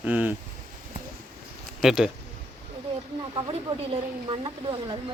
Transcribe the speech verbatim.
ம் கேட்டு கபடி போட்டியில் மண்ணை